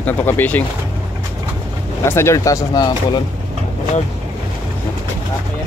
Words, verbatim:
Na to ka-fishing. Taas na George, taas na pulon.